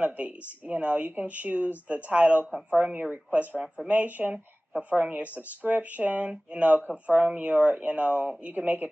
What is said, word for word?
of these. You know, you can choose the title, confirm your request for information, confirm your subscription, you know, confirm your, you know, you can make it